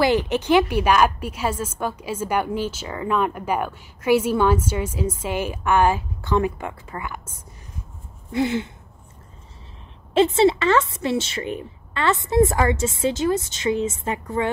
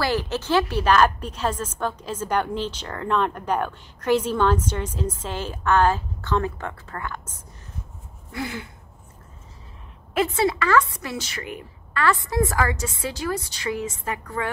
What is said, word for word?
Wait, it can't be that, because this book is about nature, not about crazy monsters in, say, a comic book, perhaps. It's an aspen tree. Aspens are deciduous trees that grow